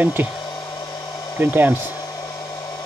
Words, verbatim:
twenty, twenty amps.